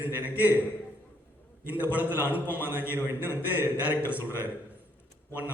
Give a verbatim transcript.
எனக்கு இந்த படத்துல அனுப்பமா தான் ஹீரோயின்னு வந்து டைரக்டர் சொல்றாரு.